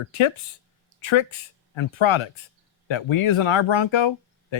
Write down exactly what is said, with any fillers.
tips, tricks, and products that we use in our Bronco